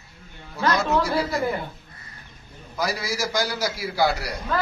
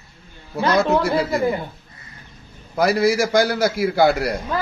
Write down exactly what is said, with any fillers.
ਵਿਖਾ ਟੁੱਕੇ ਫਿਰਦੇ ਭਾਈ ਨਵੀਦ ਪਹਿਲਾਂ ਦਾ ਕੀ ਰਿਕਾਰਡ ਰਿਹਾ